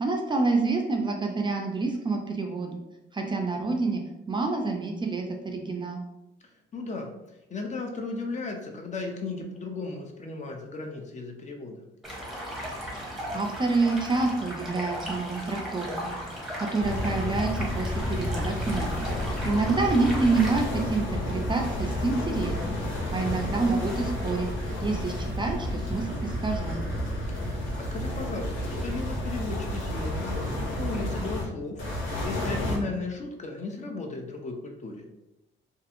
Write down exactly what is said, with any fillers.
Она стала известной благодаря английскому переводу, хотя на родине мало заметили этот оригинал. Ну да, иногда авторы удивляются, когда их книги по-другому воспринимают за границей из-за перевода. Авторы часто удивляются новым трактовкам, которые появляются после перевода книги. Иногда в них принимают такие интерпретации с интересом, а иногда могут и спорить, если считают, что смысл искажен. А скажи, пожалуйста, что делают переводчики сегодня? Как улицы два слов, если оригинальная шутка не сработает в другой культуре?